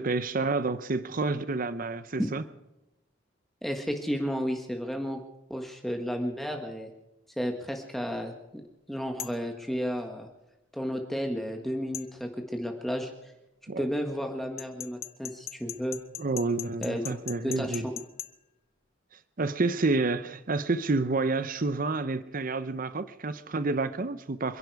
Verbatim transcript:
pêcheurs, donc c'est proche de la mer, c'est ça? Effectivement, oui, c'est vraiment proche de la mer et c'est presque à, genre, euh, tu es à ton hôtel euh, deux minutes à côté de la plage. Tu peux même voir la mer le matin si tu veux, Oh là, euh, ça fait de ta rêver. chambre. Est-ce que c'est, euh, est-ce que tu voyages souvent à l'intérieur du Maroc quand tu prends des vacances ou parfois